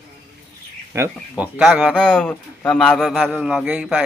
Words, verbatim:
ପକ୍କା ଘର ତା ମାଦ ଫାଦ ଲଗେଇକି